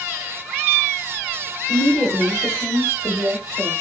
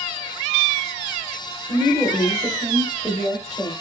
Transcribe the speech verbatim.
Immediately becomes the reactor.